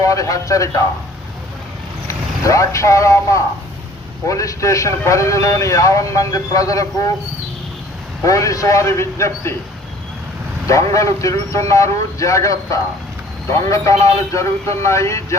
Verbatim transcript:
వారి హెచ్చరిక. Draksharama police station పరిధిలోని యావన్ మంది ప్రజలకు పోలీసు వారి విజ్ఞప్తి. దొంగలు తిరుగుతున్నారు, జాగ్రత్త. దొంగతనాలు జరుగుతున్నాయి.